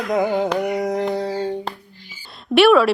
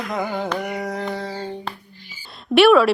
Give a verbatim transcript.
bureau